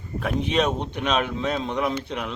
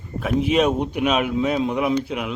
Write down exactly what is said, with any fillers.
கஞ்சியாக ஊற்றினாலுமே முதலமைச்சர்